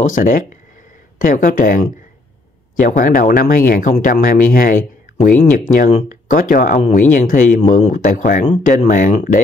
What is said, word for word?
Sa Đéc. Theo cáo trạng, vào khoảng đầu năm hai nghìn không trăm hai mươi hai, Nguyễn Nhật Nhân có cho ông Nguyễn Văn Thi mượn một tài khoản trên mạng để